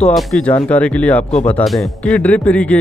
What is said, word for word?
दोस्तों आपकी जानकारी के लिए आपको बता दें कि ड्रिप इरिगेशन